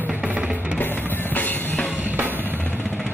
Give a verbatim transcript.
(no speech)